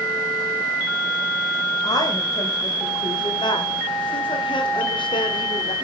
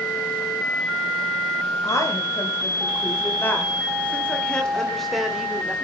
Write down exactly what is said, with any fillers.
I have come to the conclusion that since I can't understand even the